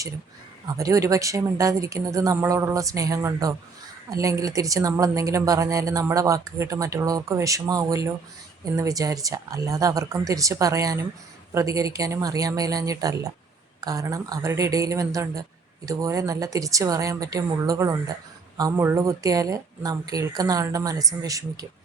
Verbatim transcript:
മനുഷ്യരും. അവർ ഒരുപക്ഷെ മിണ്ടാതിരിക്കുന്നത് നമ്മളോടുള്ള സ്നേഹം കൊണ്ടോ അല്ലെങ്കിൽ തിരിച്ച് നമ്മളെന്തെങ്കിലും പറഞ്ഞാൽ നമ്മുടെ വാക്ക് കേട്ട് മറ്റുള്ളവർക്ക് വിഷമാവുമല്ലോ എന്ന് വിചാരിച്ച, അല്ലാതെ അവർക്കും തിരിച്ച് പറയാനും പ്രതികരിക്കാനും അറിയാൻ മേലാഞ്ഞിട്ടല്ല. കാരണം അവരുടെ ഇടയിലും എന്തുണ്ട്, ഇതുപോലെ നല്ല തിരിച്ച് പറയാൻ പറ്റിയ മുള്ളുകളുണ്ട്. ആ മുള്ളു കുത്തിയാൽ നാം കേൾക്കുന്ന ആളുടെ മനസ്സും വിഷമിക്കും.